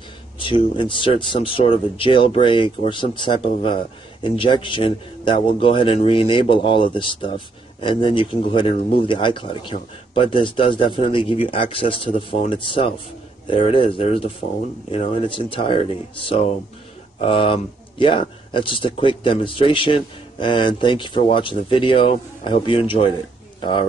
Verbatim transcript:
to insert some sort of a jailbreak or some type of uh, injection that will go ahead and re-enable all of this stuff, and then you can go ahead and remove the iCloud account. But this does definitely give you access to the phone itself. There it is. There's the phone, you know, in its entirety. So, um, yeah, that's just a quick demonstration, and thank you for watching the video. I hope you enjoyed it. All right.